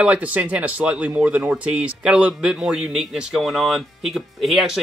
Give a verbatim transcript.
I like the Santana slightly more than Ortiz. Got a little bit more uniqueness going on. He could, he actually